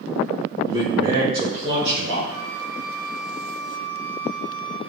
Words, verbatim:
Lit bags are plunged by.